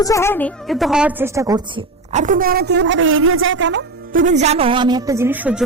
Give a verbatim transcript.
কিছু হয়নি, কিন্তু হওয়ার চেষ্টা করছি। আর তুমি আমাকে এভাবে এড়িয়ে যাও কেন? তুমি জানো আমি একটা জিনিস সহ্য